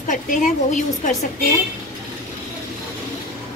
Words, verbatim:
करते हैं वो यूज कर सकते हैं।